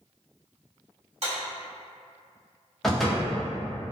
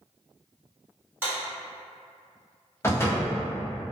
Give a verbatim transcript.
(no speech)